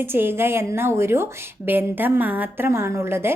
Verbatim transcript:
ചെയ്യുക എന്ന ഒരു ബന്ധം മാത്രമാണുള്ളത്.